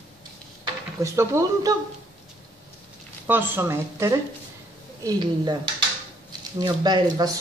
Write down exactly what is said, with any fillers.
A questo punto posso mettere il mio bel vassoio